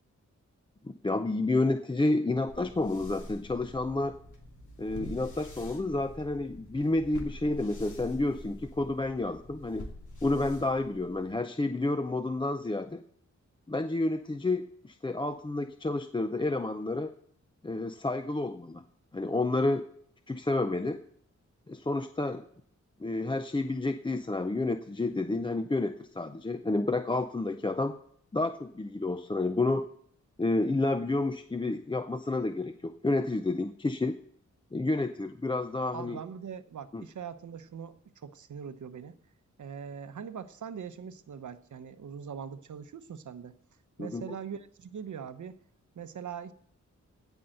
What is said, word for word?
Ya bir, bir yönetici inatlaşmamalı zaten. Çalışanlar e, inatlaşmamalı. Zaten hani bilmediği bir şeyi de mesela sen diyorsun ki kodu ben yazdım. Hani bunu ben daha iyi biliyorum. Hani her şeyi biliyorum modundan ziyade bence yönetici işte altındaki çalıştırdığı elemanlara e, saygılı olmalı. Hani onları küçümsememeli. E, sonuçta e, her şeyi bilecek değilsin abi. Yönetici dediğin hani yönetir sadece. Hani bırak altındaki adam daha çok bilgili olsun. Hani bunu e, illa biliyormuş gibi yapmasına da gerek yok. Yönetici dediğin kişi e, yönetir. Biraz daha Abi hani ben bir de bak hı, iş hayatında şunu çok sinir ediyor beni. Ee, hani bak sen de yaşamışsındır belki yani uzun zamandır çalışıyorsun sen de. hı hı, Mesela yönetici geliyor abi. Mesela